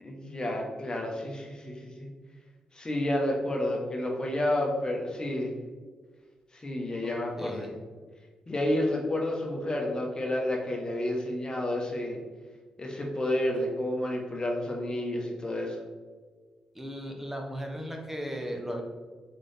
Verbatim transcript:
Ya, claro, sí, sí, sí, sí, sí. Sí, ya recuerdo que lo apoyaba, pero sí, sí, ya, ya me Ok. acordé. Y ahí recuerdo a su mujer, ¿no? Que era la que le había enseñado ese, ese poder de cómo manipular los anillos y todo eso. L- La mujer es la que lo